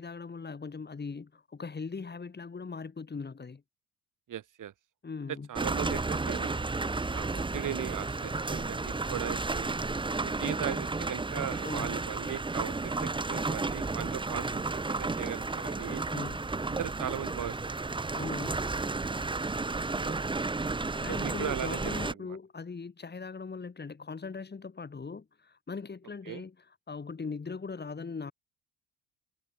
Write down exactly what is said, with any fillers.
తాగడం వల్ల కొంచెం అది ఒక హెల్తీ హాబిట్ లాగా గూడా మారిపోతుంది నాకది. యెస్. యెస్. అంటే హ్మ్. చాలా మందేంటంటే ఆ ఒత్తిడిని, ఆ స్ట్రెస్‌ని తగ్గించుకోవడానికి ఈ టీ తాగేస్తే గనుక వాళ్ళు మళ్ళీ ఆ ఒత్తిడి తగ్గిపోయి మళ్ళీ పనిలో కాన్సంట్రేట్‌గా పని చేయగలుగుతారని అందరూ చాలా మంది భావిస్తుంటారు. హ్మ్. అయితే అండ్ మీకు కూడా అలానే ఇప్పుడు జరిగిందన్నమాట. అది చాయ్ తాగడం వల్ల ఎట్లంటే కాన్సంట్రేషన్‌తో పాటు మనకి ఓకే. ఎట్లంటే ఆహ్, ఒకటి నిద్ర కూడా రాదని నా